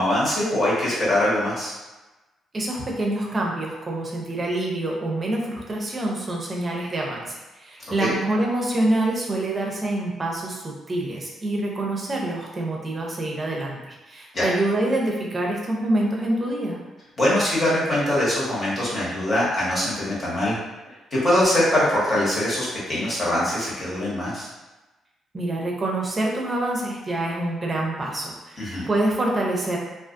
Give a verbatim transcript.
avance o hay que esperar algo más? Esos pequeños cambios, como sentir alivio o menos frustración, son señales de avance. ¿Ok? La mejora emocional suele darse en pasos sutiles y reconocerlos te motiva a seguir adelante. ¿Te Ya. ayuda a identificar estos momentos en tu día? Bueno, sí darme cuenta de esos momentos me ayuda a no sentirme tan mal. ¿Qué puedo hacer para fortalecer esos pequeños avances y que duren más? Mira, reconocer tus avances ya es un gran paso. Ujú. Puedes fortalecer